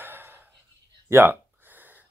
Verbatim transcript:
Ja,